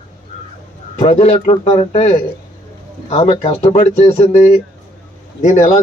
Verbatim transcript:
ప్రజలు ఎట్లుంటున్నారంటే ఆమె కష్టపడి చేసింది, దీన్ని ఎలా